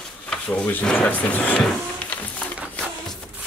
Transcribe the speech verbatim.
It's always interesting to see.